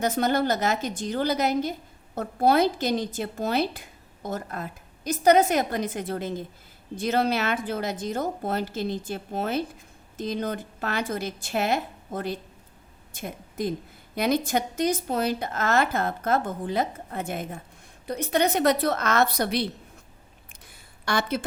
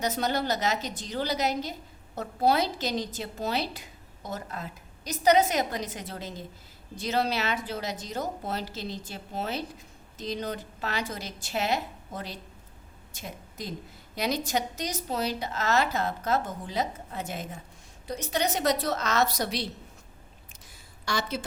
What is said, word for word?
दशमलव लगा के जीरो लगाएंगे और पॉइंट के नीचे पॉइंट और आठ, इस तरह से अपन इसे जोड़ेंगे। जीरो में आठ जोड़ा जीरो, पॉइंट के नीचे पॉइंट, तीन और पाँच और एक छः और एक छः तीन, यानी छत्तीस पॉइंट आठ आपका बहुलक आ जाएगा। तो इस तरह से बच्चों आप सभी आपके